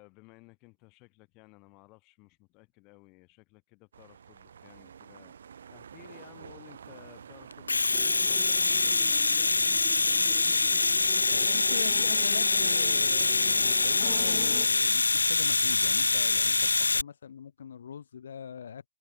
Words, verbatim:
بما انك انت شكلك يعني انا ما اعرفش، مش متأكد قوي، شكلك كده بتعرف تطبخ يعني كده. احكي لي يا عم، قول لي انت بتعرف تطبخ ايه ولا بص، هي في اكلات آه، بعيدة شويه ومش محتاجه مجهود. يعني انت انت تفكر مثلا ان ممكن الرز ده